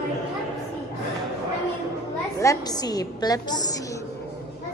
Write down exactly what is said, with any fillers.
Lepsy, Plepsy.